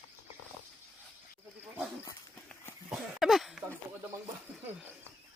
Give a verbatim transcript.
Tagpo ka damang ba?